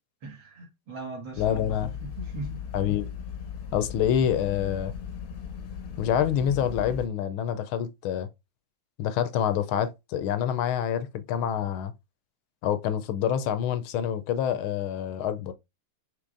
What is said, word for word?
لا ما اقدرش لا لا اقول. لا حبيبي. اصل ايه آه مش عارف دي ميزه ولا عيب ان ان انا دخلت دخلت مع دفعات، يعني انا معايا عيال في الجامعه او كانوا في الدراسه عموما في ثانوي وكده آه اكبر.